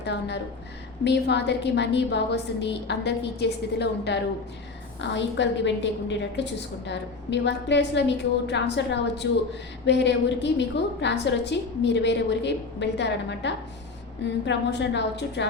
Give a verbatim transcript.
ఉన్నారు. మీ ఫాదర్కి మనీ బాగొస్తుంది, అందరికీ ఇచ్చే స్థితిలో ఉంటారు, ఈక్వల్ గివ్ అండ్ టేక్ ఉండేటట్లు చూసుకుంటారు. మీ వర్క్ ప్లేస్లో మీకు ట్రాన్స్ఫర్ రావచ్చు, వేరే ఊరికి మీకు ట్రాన్స్ఫర్ వచ్చి మీరు వేరే ఊరికి వెళ్తారనమాట. ప్రమోషన్ రావచ్చు, ట్రాన్స్ఫర్